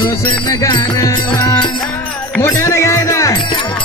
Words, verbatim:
मोठ्याने घ्यायला